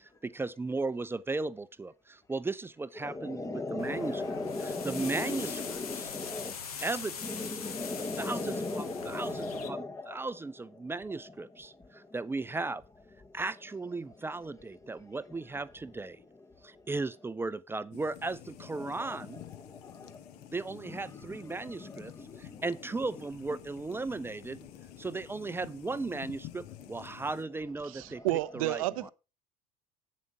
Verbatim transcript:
because more was available to him. Well, this is what happened with the manuscript. The manuscript, evidence, thousands upon thousands upon thousands of manuscripts that we have actually validate that what we have today is the Word of God. Whereas the Quran, they only had three manuscripts, and two of them were eliminated, so they only had one manuscript. Well, how do they know that they picked well, the, the right other one?